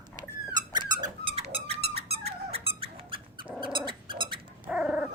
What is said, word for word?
(no speech)